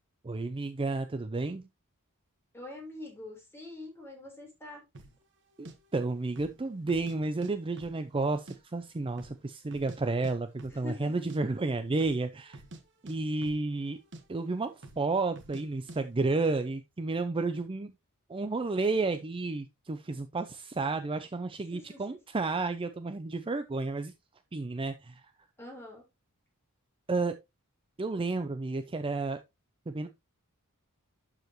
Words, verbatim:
Oi, amiga, tudo bem? Oi, amigo. Sim, como é que você está? Então, amiga, eu tô bem, mas eu lembrei de um negócio que eu falei assim, nossa, eu preciso ligar pra ela, porque eu tô morrendo de vergonha alheia. E eu vi uma foto aí no Instagram e que me lembrou de um, um rolê aí que eu fiz no passado. Eu acho que eu não cheguei a te contar e eu tô morrendo de vergonha, mas enfim, né? Aham. Eu lembro, amiga, que era.